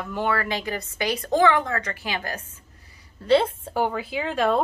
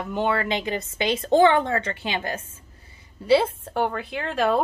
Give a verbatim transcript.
more negative space or a larger canvas. This over here though